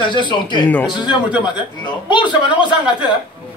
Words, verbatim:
Changer son cœur. Non. Je suis monté matin. Non. Bourse, maintenant, on s'en gâte.